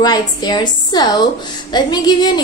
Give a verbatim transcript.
right there. So let me give you an